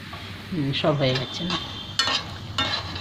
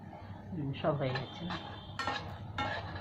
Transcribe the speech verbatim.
সব হয়ে গেছে না।